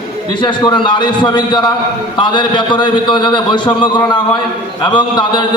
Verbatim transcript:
বিশেষ করে নারী শ্রমিক যারা, তাদের বেতনের ভিতরে যাতে বৈষম্য করা না হয় এবং তাদের